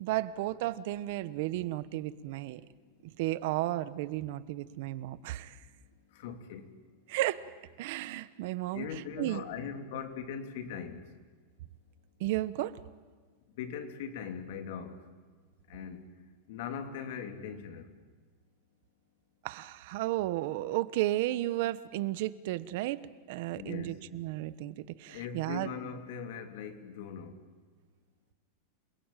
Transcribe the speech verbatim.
But both of them were very naughty with my, they are very naughty with my mom. Okay. My mom, Even do you know hey, I have got bitten three times. you have got? Bitten three times by dogs, and none of them were intentional. Oh, okay. You have injected, right? Uh, Yes, injection or anything. Did it? every Yeah, one of them were like grown up.